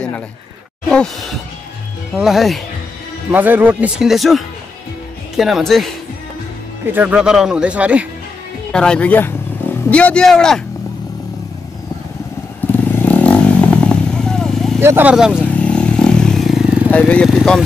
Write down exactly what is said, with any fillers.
ओफ ल है म चाहिँ रोड निस्किँदैछु किन भन्छ पिटर ब्रदर आउनु हुँदैछ अरे आइपुग्यो दियो दियो एउटा यताबाट जान्छ आइपुग्यो पिकअप